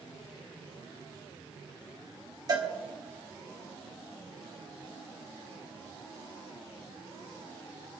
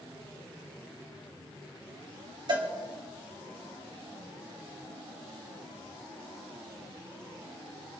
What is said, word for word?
(no speech)